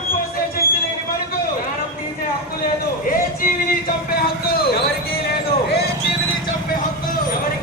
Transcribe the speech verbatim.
పోసే శక్తి లేని మనకు ప్రాణం తీసే హక్కు లేదు. ఏ జీవిని చంపే హక్కు ఎవరికీ లేదు. ఏ జీవిని చంపే హక్కు ఎవరికి